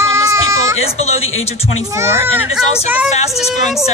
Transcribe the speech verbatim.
homeless people is below the age of twenty-four, and it is also the fastest growing sector